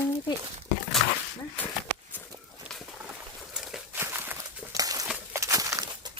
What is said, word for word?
นี่พี่นะ